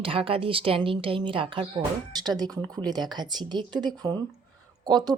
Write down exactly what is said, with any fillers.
ঢাকা দিয়ে স্ট্যান্ডিং টাইমে রাখার পর মাছটা দেখুন খুলে দেখাচ্ছি। দেখতে দেখুন কত